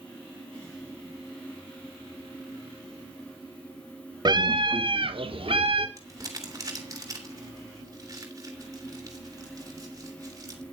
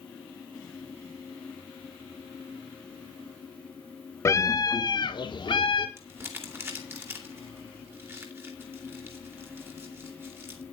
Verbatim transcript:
(no speech)